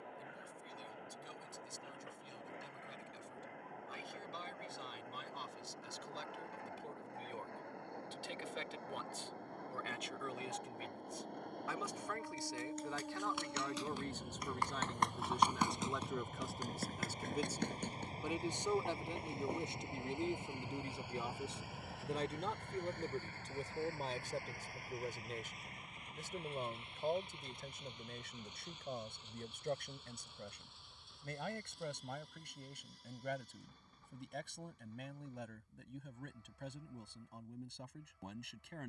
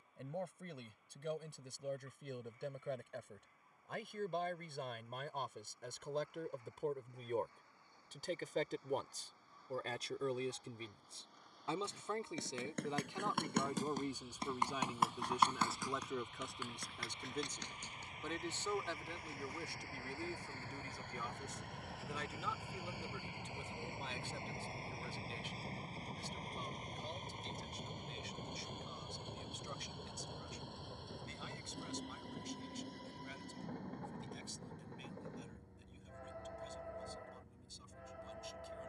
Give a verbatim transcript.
and more freely to go into this larger field of democratic effort, I hereby resign my office as Collector of the Port of New York, to take effect at once, or at your earliest convenience. I must frankly say that I cannot regard your reasons for resigning your position as Collector of Customs as convincing, but it is so evidently your wish to be relieved from the duties of the office that I do not feel at liberty to withhold my acceptance of your resignation. Mister Malone called to the attention of the nation the true cause of the obstruction and suppression. May I express my appreciation and gratitude for the excellent and manly letter that you have written to President Wilson on women's suffrage? When should Karen